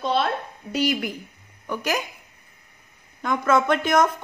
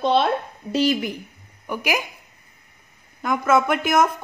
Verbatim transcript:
called dB. Okay. Now property of